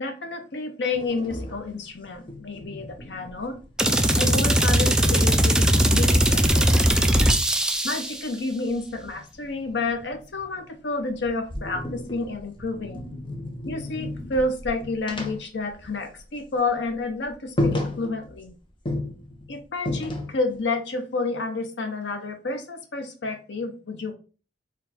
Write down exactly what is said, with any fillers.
Definitely playing a musical instrument, maybe the piano. I've always wanted to create a Magic could give me instant mastery, but I'd still want to feel the joy of practicing and improving. Music feels like a language that connects people, and I'd love to speak it fluently. If magic could let you fully understand another person's perspective, would you